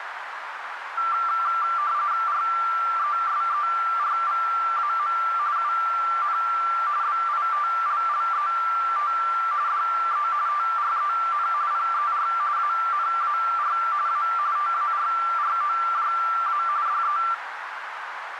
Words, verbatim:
(no speech)